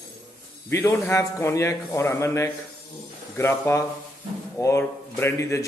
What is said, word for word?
We don't have cognac or Armagnac, grappa or brandy de